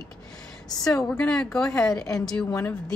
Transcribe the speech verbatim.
So we're gonna go ahead and do one of